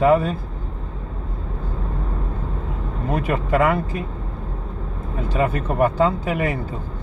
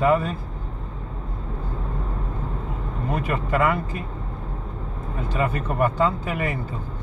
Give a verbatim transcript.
muchos tranqui, el tráfico bastante lento.